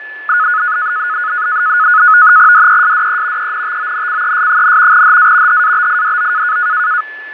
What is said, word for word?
(no speech)